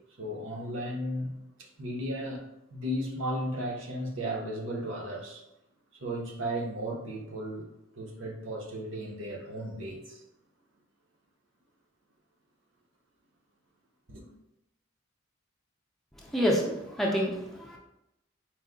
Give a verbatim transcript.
So online media, these small interactions, they are visible to others, so inspiring more people to spread positivity in their own ways. Yes, I think